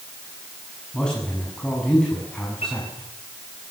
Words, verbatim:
Most of them have crawled into it out of sight.